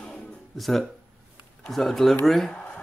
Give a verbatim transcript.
Is that, is that a delivery?